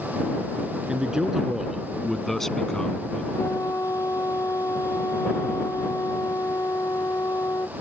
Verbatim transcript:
and the Gilderoy would thus become